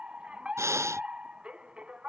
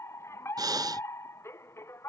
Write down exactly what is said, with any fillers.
(no speech)